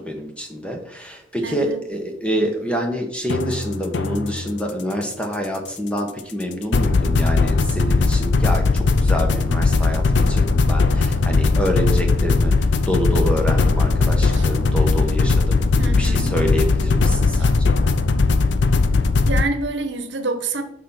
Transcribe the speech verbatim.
benim için de. Peki, Evet. eee, eee, yani, şeyin dışında, bunun dışında üniversite hayatından peki memnun muydun? Yani, senin için, "Ya, çok güzel bir üniversite hayatı geçirdim ben. Hani, öğreneceklerimi dolu dolu öğrendim, arkadaşlıklarımı dolu dolu yaşadım." Hı gibi bir şey hı. söyleyebilir misin sence? Yani, böyle yüzde doksan